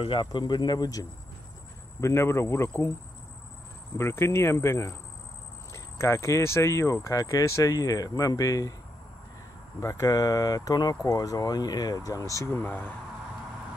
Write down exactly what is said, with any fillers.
ga pun bin na bujin bin na bura wura kum burkini ambenga ka ke sayo ka ke saye mambe baka tono ko zo e jang sigma